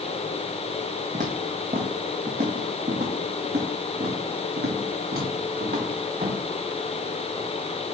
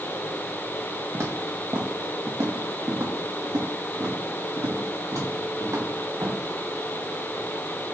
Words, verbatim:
(no speech)